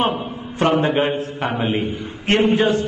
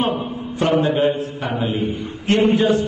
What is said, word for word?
from the girl's family. In just